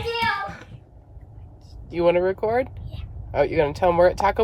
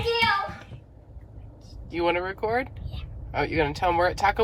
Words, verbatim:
You want to record? Yeah. Oh, you're going to tell them we're at Taco